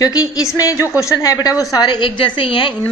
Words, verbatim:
क्योंकि इसमें जो क्वेश्चन है बेटा वो सारे एक जैसे ही हैं।